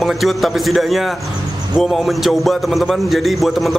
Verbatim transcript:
mengecut, tapi setidaknya gue mau mencoba teman-teman. Jadi buat teman-teman